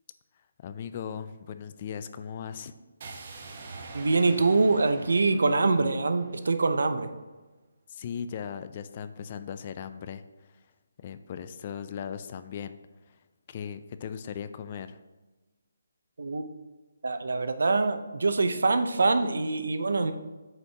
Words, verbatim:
Amigo, buenos días, ¿cómo vas? Bien, ¿y tú? Aquí con hambre, ham- estoy con hambre. Sí, ya, ya está empezando a hacer hambre eh, por estos lados también. ¿Qué, qué te gustaría comer? Uh, La, la verdad, yo soy fan, fan, y, y bueno,